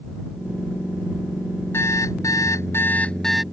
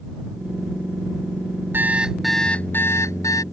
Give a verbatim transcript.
(no speech)